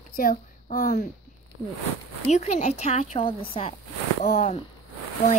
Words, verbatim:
So, um, you can attach all the set, um, like,